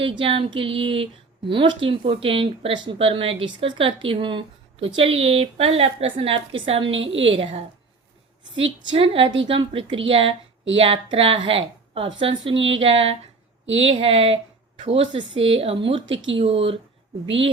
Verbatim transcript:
Exam के लिए most important प्रश्न पर मैं डिस्कस करती हूँ। तो चलिए पहला प्रश्न आपके सामने ये रहा, शिक्षण अधिगम प्रक्रिया यात्रा है। ऑप्शन सुनिएगा, ए है ठोस से अमूर्त की ओर, बी